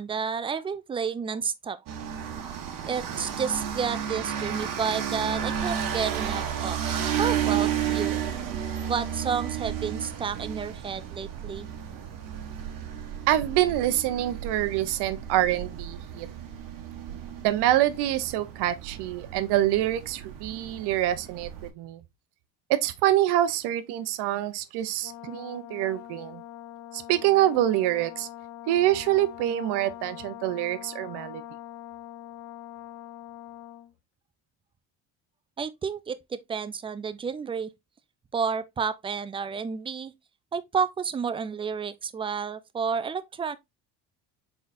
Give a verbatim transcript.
that I've been playing non-stop. It's just got this dreamy vibe that I can't get enough of. How about you? What songs have been stuck in your head lately? I've been listening to a recent R and B hit. The melody is so catchy and the lyrics really resonate with me. It's funny how certain songs just cling to your brain. Speaking of lyrics, do you usually pay more attention to lyrics or melody? I think it depends on the genre. For pop and R and B, I focus more on lyrics while for electronic